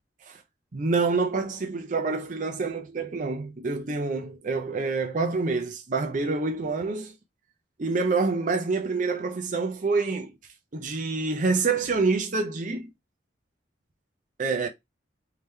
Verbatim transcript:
Não, não participo de trabalho freelance há muito tempo, não. Eu tenho é, é, quatro meses. Barbeiro é oito anos. E minha, maior- mas minha primeira profissão foi de recepcionista de